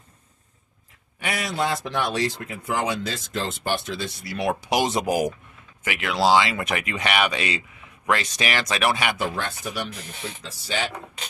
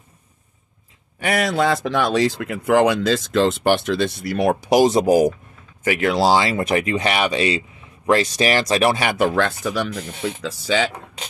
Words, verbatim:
And last but not least, we can throw in this Ghostbuster. This is the more posable figure line, which I do have a Ray Stantz. I don't have the rest of them to complete the set.